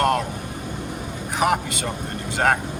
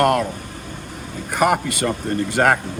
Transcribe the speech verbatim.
model and copy something exactly.